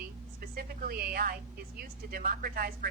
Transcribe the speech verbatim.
specifically A I, is used to democratize